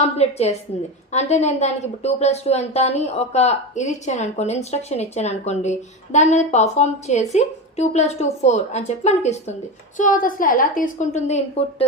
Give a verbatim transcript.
Complete చేస్తుంది. అంటే నేను దానికి టూ ప్లస్ టూ ఎంత అని ఒక ఇది ఇచ్చాను అనుకోండి, ఇన్స్ట్రక్షన్ ఇచ్చాను అనుకోండి, దాన్ని అది పర్ఫామ్ చేసి టూ ప్లస్ టూ ఫోర్ అని చెప్పి మనకి ఇస్తుంది. సో అది అసలు ఎలా తీసుకుంటుంది ఇన్పుట్?